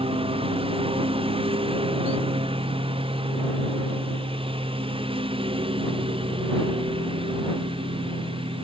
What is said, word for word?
(no speech)